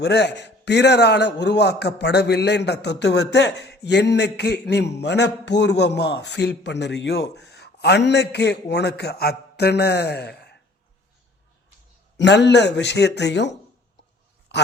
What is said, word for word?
ஒரு பிறரால் உருவாக்கப்படவில்லை என்ற தத்துவத்தை என்னைக்கு நீ மனப்பூர்வமாக ஃபீல் பண்ணுறியோ அன்னைக்கு உனக்கு அத்தனை நல்ல விஷயத்தையும்